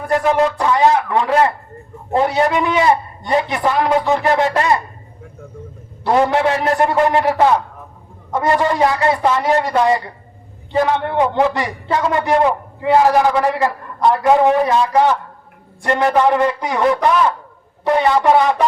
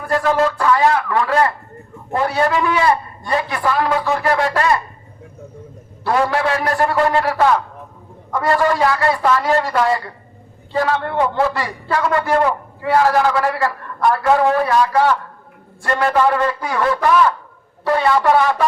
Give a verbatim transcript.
लोग छाया ढूंढ रहे हैं। और ये भी नहीं है, ये किसान मजदूर के बैठे धूप में बैठने से भी कोई नहीं डरता। अब ये जो यहाँ का स्थानीय विधायक क्या नाम है वो मोदी, क्या को मोदी है वो, क्यों आना जाना बने भी कर, अगर वो यहाँ का जिम्मेदार व्यक्ति होता तो यहाँ पर आता